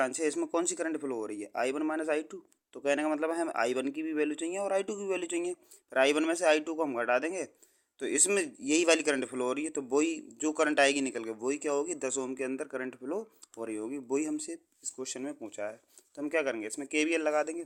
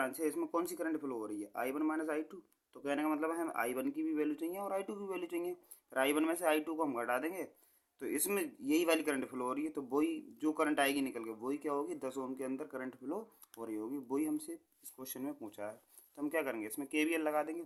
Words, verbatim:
Branch है, इसमें कौन सी करंट फ्लो हो रही है, I one minus I to. तो कहने का मतलब है हमें आई वन की भी वैल्यू चाहिए और आई टू की वैल्यू चाहिए। फिर आई वन में से आई टू को हम घटा देंगे तो इसमें यही वाली करंट फ्लो हो रही है, तो वही जो करंट आएगी निकल के वही क्या होगी, दस ओम के अंदर करंट फ्लो हो रही होगी। वही हमसे इस क्वेश्चन में पूछा है। तो हम क्या करेंगे, इसमें के वी एल लगा देंगे।